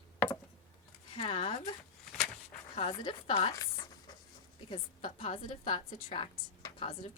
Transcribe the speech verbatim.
have positive thoughts, because th- positive thoughts attract positive